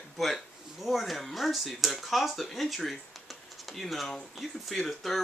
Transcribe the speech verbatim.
But Lord have mercy, the cost of entry, you know, you can feed a third